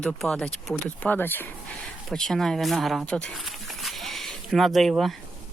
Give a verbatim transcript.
Буду падати, будуть падати. Починає виноград. Тут на диво